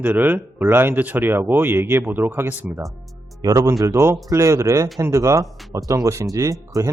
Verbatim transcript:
핸들을 블라인드 처리하고 얘기해 보도록 하겠습니다. 여러분들도 플레이어들의 핸드가 어떤 것인지 그 핸드